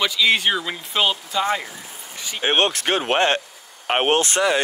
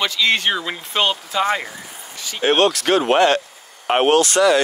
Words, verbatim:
much easier when you fill up the tire. It looks good wet, I will say.